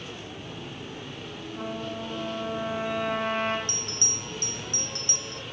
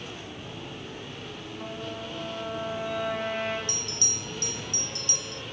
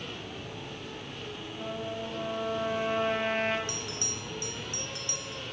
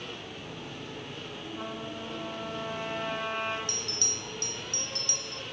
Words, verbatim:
(no speech)